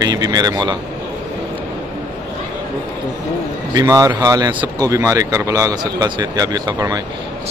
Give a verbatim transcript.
कहीं भी मेरे मौला। बीमार हाल हैं सबको बीमारी करबला का सदका से याबी अता फरमाए।